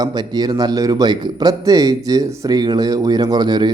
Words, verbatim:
പറ്റിയൊരു നല്ലൊരു ബൈക്ക്, പ്രത്യേകിച്ച് സ്ത്രീകൾ, ഉയരം കുറഞ്ഞവർ,